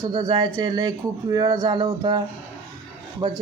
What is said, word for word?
सुद्धा जायचं लय खूप वेळ झाला होता. बच्चे